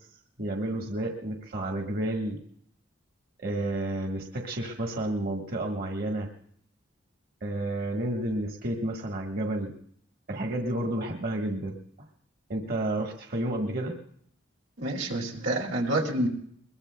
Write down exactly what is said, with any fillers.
يعملوا سباق نطلع على جبال، آه، نستكشف مثلا منطقة معينة، آه، ننزل نسكيت مثلا على الجبل. الحاجات دي برضو بحبها جدا. انت رحت في يوم قبل كده؟ ماشي، بس انت احنا دلوقتي